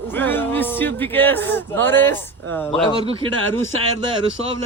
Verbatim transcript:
We will miss you, Bikesh, Naresh, भयभरको केटाहरू, सायरदाहरू सब